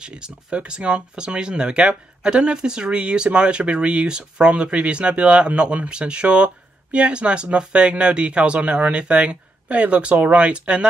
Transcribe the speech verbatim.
it's not focusing on for some reason. There we go. I don't know if this is reuse. It might actually be reuse from the previous Nebula. I'm not one hundred percent sure. But yeah, it's a nice enough thing. No decals on it or anything. But it looks alright. And that